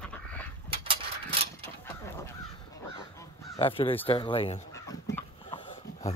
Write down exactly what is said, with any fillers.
After they start laying.